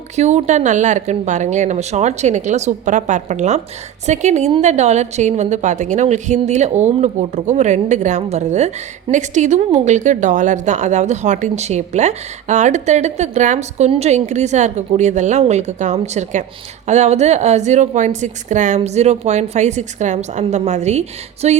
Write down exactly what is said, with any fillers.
க்யூட்டாக நல்லா இருக்குன்னு பாருங்களேன். நம்ம ஷார்ட் செயினுக்கெல்லாம் சூப்பராக பேர் பண்ணலாம். செகண்ட், இந்த டாலர் செயின் வந்து பார்த்தீங்கன்னா உங்களுக்கு ஹிந்தியில் ஓம்னு போட்டிருக்கும், ரெண்டு கிராம் வருது. நெக்ஸ்ட் இதுவும் உங்களுக்கு டாலர் தான், அதாவது ஹார்டின் ஷேப்பில். அடுத்தடுத்த கிராம்ஸ் கொஞ்சம் இன்க்ரீஸாக இருக்கக்கூடியதெல்லாம் உங்களுக்கு காமிச்சிருக்கேன். அதாவது zero point six grams, zero point five six grams அந்த மாதிரி. ஸோ